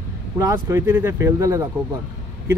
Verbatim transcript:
पूण आज खंय तरी ते फेल जाले दाखोवपाक.